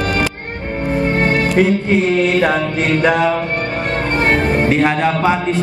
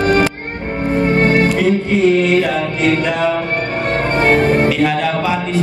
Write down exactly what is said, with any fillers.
pikiran kita di hadapan